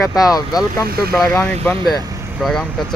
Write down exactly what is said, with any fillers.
welcome to बेळगाविಗೆ ಬಂದೆ Belagavi touch